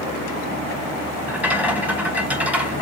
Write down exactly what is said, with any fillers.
(no speech)